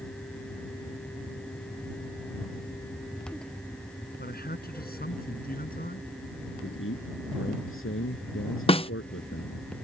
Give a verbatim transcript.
But I had to do something, didn't I? To eat, drink, sing, dance, and flirt with him.